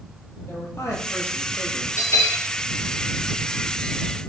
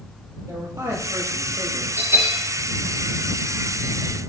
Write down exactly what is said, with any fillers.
There were five persons taken.